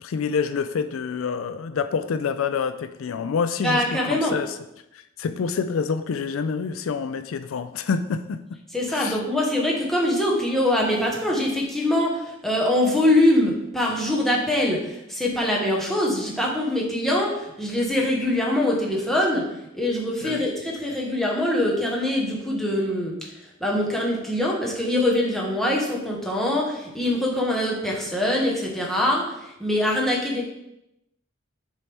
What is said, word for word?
privilèges le fait de, heu, d'apporter de la valeur à tes clients. Moi aussi, je Bah, suis comme ça. carrément. C'est c'est pour cette raison que j'ai jamais réussi en métier de vente. C'est ça. Donc moi, c'est vrai que comme je disais aux clients, à mes patrons, j'ai effectivement euh, en volume par jour d'appel, c'est pas la meilleure chose. Par contre, mes clients, je les ai régulièrement au téléphone et je refais ré- très très régulièrement le carnet du coup de bah, mon carnet de clients parce qu'ils reviennent vers moi, ils sont contents, ils me recommandent à d'autres personnes, et cetera. Mais arnaquer des